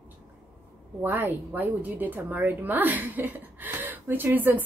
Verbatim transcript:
Why? Why would you date a married man? Which reasons